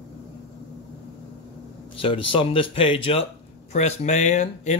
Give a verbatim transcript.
So to sum this page up, press man, enter.